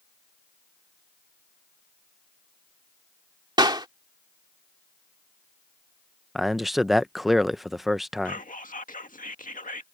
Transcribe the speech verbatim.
I understood that clearly for the first time.